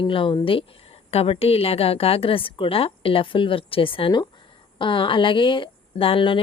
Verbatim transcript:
లో ఉంది కాబట్టి ఇలాగా గాగ్రాస్ కూడా ఇలా ఫుల్ వర్క్ చేశాను. అలాగే దానిలోనే